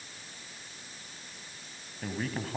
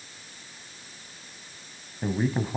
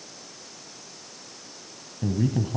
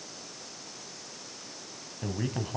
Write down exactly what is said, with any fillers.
A week and